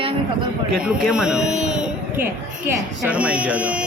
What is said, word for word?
કેટલું કે મને કે કે શરમાઈ ગયા